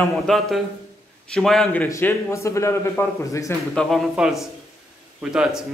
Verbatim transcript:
am o dată și mai am greșeli, o să vi le arăt pe parcurs. De exemplu, tavanul fals. Uitați,